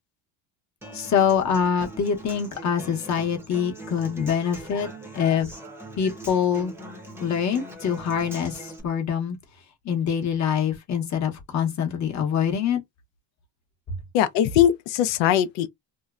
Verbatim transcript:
So, uh, do you think a society could benefit if people learn to harness boredom in daily life instead of constantly avoiding it? Yeah, I think society